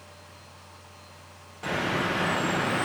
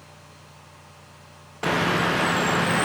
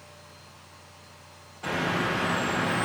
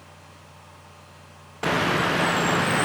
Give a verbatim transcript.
(no speech)